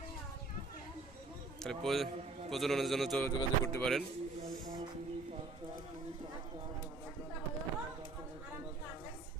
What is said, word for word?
তাহলে প্রজননের জন্য যোগাযোগ করতে পারেন।